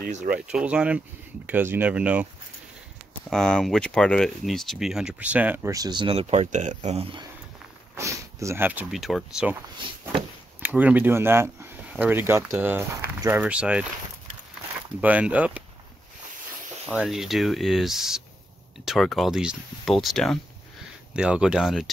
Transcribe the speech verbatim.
Use the right tools on it, because you never know um, which part of it needs to be one hundred percent versus another part that um, doesn't have to be torqued. So we're gonna be doing that. I already got the driver's side buttoned up. All I need to do is torque all these bolts down. They all go down to